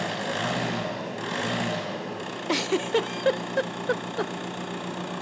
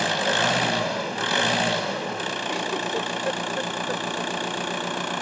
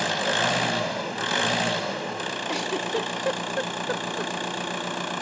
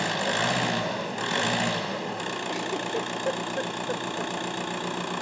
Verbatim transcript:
(no speech)